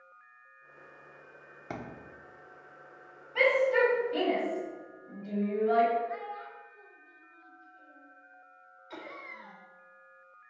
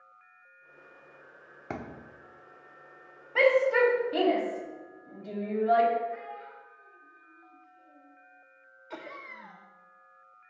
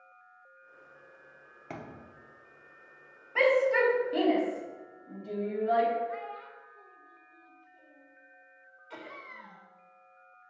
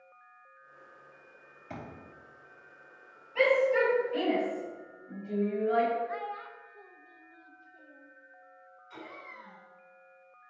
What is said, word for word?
Mister Penis, do you like... I actually need to.